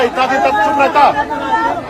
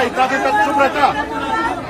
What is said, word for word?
चुप रहता